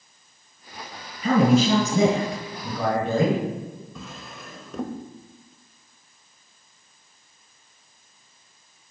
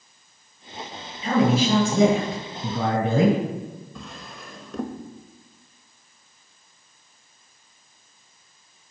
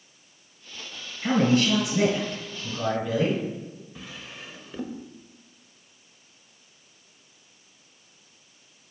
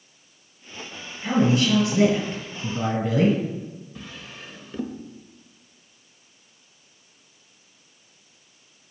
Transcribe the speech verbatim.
How many shots left? Inquired Billy.